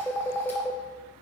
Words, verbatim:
(no speech)